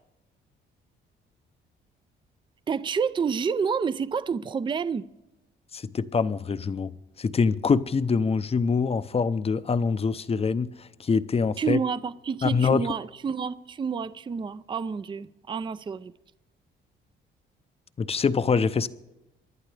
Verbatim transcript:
T'as tué ton jumeau, mais c'est quoi ton problème? C'était pas mon vrai jumeau. C'était une copie de mon jumeau en forme de Alonso Sirène qui était en fait Tue-moi, par pitié, un autre. tue-moi, tue-moi, tue-moi, tue-moi. Oh mon Dieu. Ah non, c'est horrible. Mais tu sais pourquoi j'ai fait ce